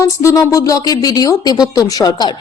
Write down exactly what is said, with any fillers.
দু নম্বর ব্লকের বিডিও দেবোত্তম সরকার।